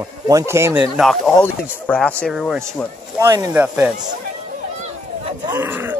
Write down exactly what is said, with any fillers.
One came and it knocked all these rafts everywhere, and she went flying into that fence.